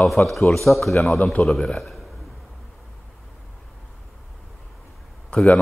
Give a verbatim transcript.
Ofat ko'rsa, qilgan odam to'la beradi. Qilgan